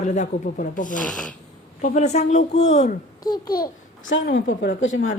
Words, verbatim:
दाखव पप्पाला पप्पाला पप्पाला सांग लवकर सांग ना मग पप्पाला कसे मारले